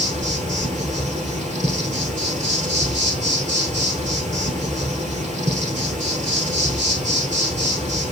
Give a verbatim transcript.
(no speech)